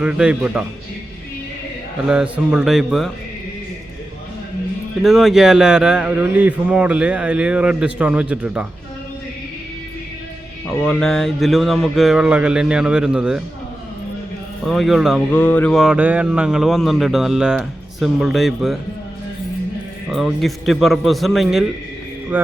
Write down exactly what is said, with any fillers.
ഒരു ടൈപ്പ് കേട്ടോ, നല്ല സിമ്പിൾ ടൈപ്പ്. പിന്നെ നോക്കിയാൽ എല്ലാവരെ ഒരു ലീഫ് മോഡൽ, അതിൽ റെഡ് സ്റ്റോൺ വെച്ചിട്ട് കേട്ടോ. അതുപോലെ ഇതിലും നമുക്ക് വെള്ളക്കല്ല് തന്നെയാണ് വരുന്നത്. അപ്പോൾ നോക്കിയോളൂ, നമുക്ക് ഒരുപാട് എണ്ണങ്ങൾ വന്നിട്ടുണ്ട് കേട്ടോ, നല്ല സിമ്പിൾ ടൈപ്പ്. നമുക്ക് ഗിഫ്റ്റ് പർപ്പസ് ഉണ്ടെങ്കിൽ